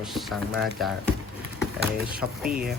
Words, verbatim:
สั่งมาจากไอ้ช้อปปี้